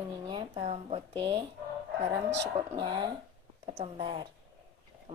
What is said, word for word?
Ininya bawang putih, garam secukupnya, ketumbar.